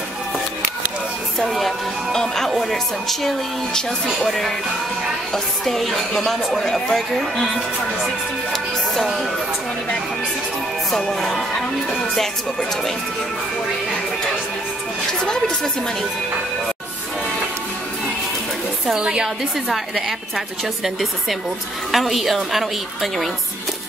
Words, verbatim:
So yeah, um, I ordered some chili. Chelsea ordered a steak. My mama ordered a burger. Mm-hmm. So twenty back from sixty. So um, that's what we're doing. So why are we just wasting money? So y'all, this is our the appetizer. Chelsea done disassembled. I don't eat um I don't eat onion rings.